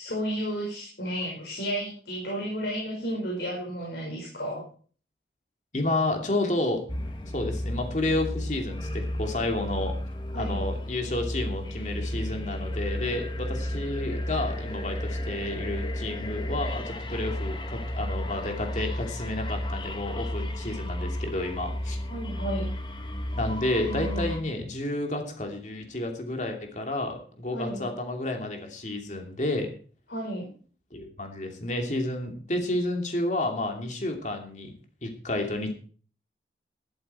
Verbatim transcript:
そういう、なんやろ、試合ってどれぐらいの頻度であるもんなんですか？今、ちょうど、そうですね、まあ、プレーオフシーズンつって、こう最後の、あはい。の優勝チームを決めるシーズンなので、で、私が今バイトしているチームは、ちょっとプレーオフか、あの、まで勝て、勝ち進めなかったんで、もうオフシーズンなんですけど、今。はいはい。なんで、だいたいね、じゅうがつかじゅういちがつぐらいから5はい。月頭ぐらいまでがシーズンで、はい。っていう感じですね。シーズン、で、シーズン中は、まあ、にしゅうかんにいっかいとに